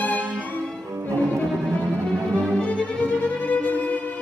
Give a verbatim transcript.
(no speech)